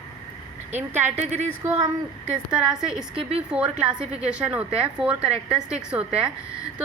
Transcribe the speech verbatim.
इन categories को हम किस तरह से, इसके भी फोर क्लासिफिकेशन होते हैं, फोर करेक्टरिस्टिक्स होते हैं। तो